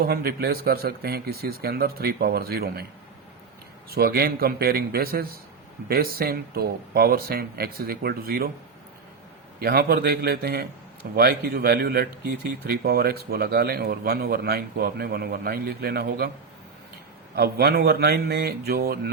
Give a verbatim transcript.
तो हम रिप्लेस कर सकते हैं किस चीज़ के अंदर, थ्री पावर ज़ीरो में। So again comparing bases, base same तो power same, x is equal to zero. यहाँ पर देख लेते हैं y की जो वैल्यू लेट की थी थ्री पावर x वो लगा लें और वन ओवर नाइन को आपने वन ओवर नाइन लिख लेना होगा। अब वन ओवर नाइन में जो